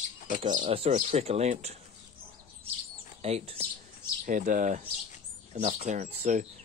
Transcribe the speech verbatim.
like a, a sort of Trek Elant eight had uh, enough clearance. So